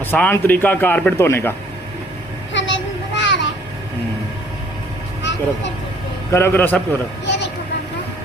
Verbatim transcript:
आसान तरीका कारपेट धोने का हमें भी बता रहा है। करो करो करो सब करो।